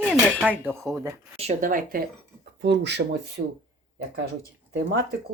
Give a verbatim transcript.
І нехай доходить. Що, давайте порушимо цю, як кажуть, тематику.